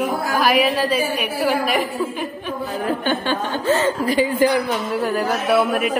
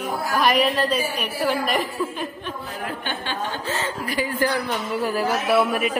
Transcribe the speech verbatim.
भाई ने देख के तो बंदे और मम्मी को देखो दो मिनट